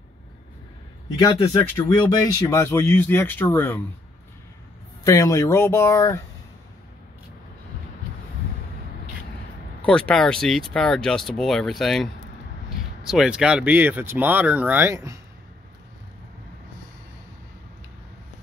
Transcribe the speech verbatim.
You got this extra wheelbase, you might as well use the extra room. Family roll bar. Of course, power seats, power adjustable, everything. That's the way it's got to be if it's modern, right?